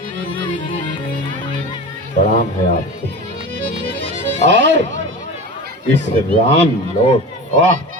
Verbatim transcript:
प्रणाम है आपको। और इस राम लोक, वाह